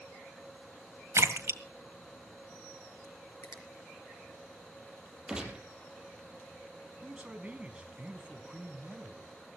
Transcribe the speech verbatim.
Whose are these beautiful cream letters?